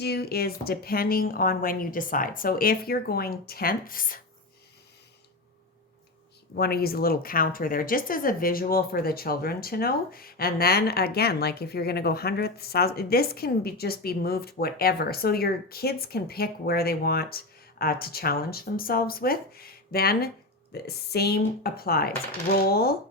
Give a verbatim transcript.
do is depending on when you decide. So if you're going tenths, you want to use a little counter there just as a visual for the children to know. And then again, like if you're going to go hundredths, this can be just be moved whatever. So your kids can pick where they want uh, to challenge themselves with. Then the same applies. Roll